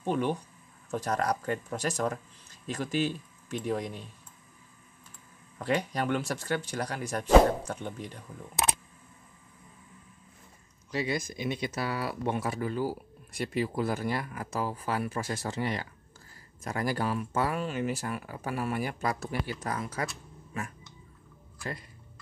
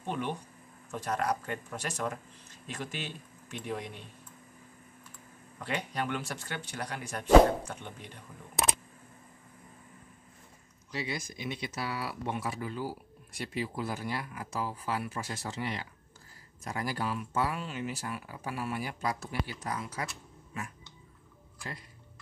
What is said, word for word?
puluh atau cara upgrade prosesor, ikuti video ini. Oke, yang belum subscribe silahkan di subscribe terlebih dahulu. Oke guys, ini kita bongkar dulu C P U coolernya atau fan prosesornya ya. Caranya gampang, ini apa namanya, pelatuknya kita angkat. Nah, oke.